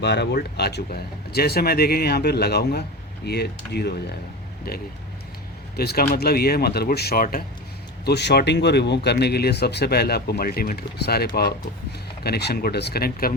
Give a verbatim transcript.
बारह वोल्ट आ चुका है। जैसे मैं देखेंगे यहाँ पे लगाऊंगा ये जीरो हो जाएगा, देखिए। तो इसका मतलब ये है मदरबोर्ड शॉर्ट है। तो शॉर्टिंग को रिमूव करने के लिए सबसे पहले आपको मल्टीमीटर सारे पावर को कनेक्शन को डिस्कनेक्ट करना